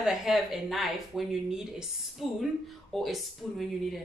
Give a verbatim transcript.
Rather have a knife when you need a spoon or a spoon when you need a